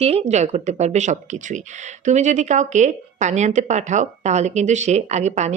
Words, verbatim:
দিয়ে জয় করতে পারবে সব কিছুই। তুমি যদি কাউকে পানি আনতে পাঠাও তাহলে কিন্তু সে আগে পানি